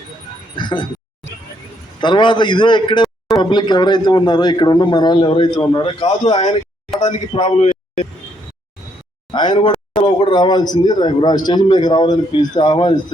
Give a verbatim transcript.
తర్వాత ఇదే ఇక్కడే పబ్లిక్ ఎవరైతే ఉన్నారో, ఇక్కడ ఉన్న మన వాళ్ళు ఎవరైతే ఉన్నారో, కాదు ఆయనకి రావడానికి ప్రాబ్లం, ఆయన కూడా కూడా రావాల్సింది, స్టేజ్ మీద రావాలని పిలిస్తే ఆహ్వానిస్తే